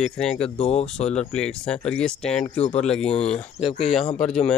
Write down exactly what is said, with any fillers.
देख रहे हैं कि दो सोलर प्लेट्स हैं और ये स्टैंड के ऊपर लगी हुई हैं, जबकि यहाँ पर जो मैं